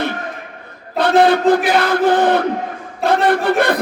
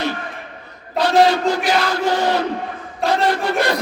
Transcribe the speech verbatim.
তাদের বুকে আগুন, তাদের বুকে